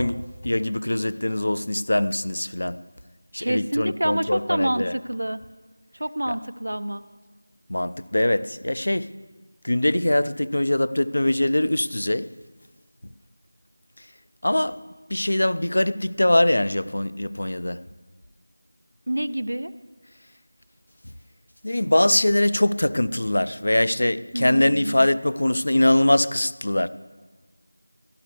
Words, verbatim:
ya gibi klozetleriniz olsun ister misiniz filan? İşte kesinlikle ama çok da mantıklı. Çok mantıklı ya. Ama. Mantıklı evet. Ya şey, gündelik hayatı teknolojiye adapte etme becerileri üst düzey. Ama bir şey de, bir gariplik de var yani Japon, Japonya'da. Ne gibi? Ne bileyim, bazı şeylere çok takıntılılar veya işte kendilerini ifade etme konusunda inanılmaz kısıtlılar.